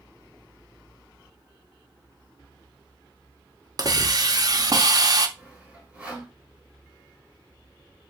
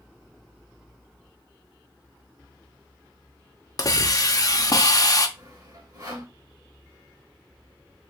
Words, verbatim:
(no speech)